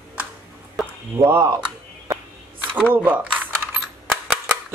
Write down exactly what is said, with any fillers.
Wow! School bus.